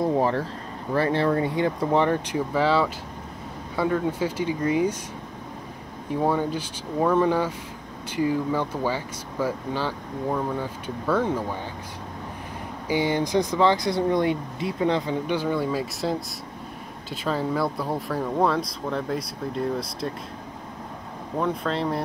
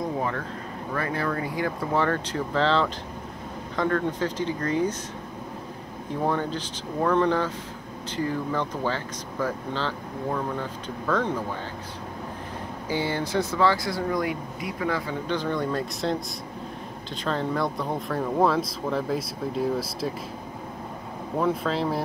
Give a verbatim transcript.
Water. Right now we're going to heat up the water to about one hundred fifty degrees. You want it just warm enough to melt the wax, but not warm enough to burn the wax. And since the box isn't really deep enough and it doesn't really make sense to try and melt the whole frame at once, what I basically do is stick one frame in